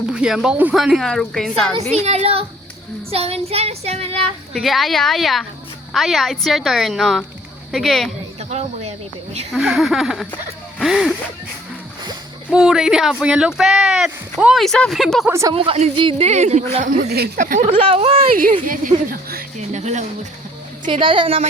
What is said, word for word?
Buyan ba kung ano nga rin kayong sabi? Sana singalo. Seven, sana, seven la. Sige, Aya, Aya. Aya, it's your turn. Oh. Sige. Ito ko lang bagay ang pipi mo. Puray niya po yung lupet. Uy, sabi pa ko sa mukha ni Jiden. Yan, wala mo din. Sa puro laway. Yan, wala mo. Sila naman.